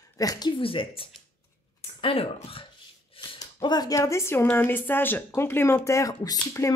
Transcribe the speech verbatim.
vers qui vous êtes. Alors, on va regarder si on a un message complémentaire ou supplémentaire